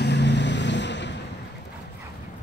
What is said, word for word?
(no speech)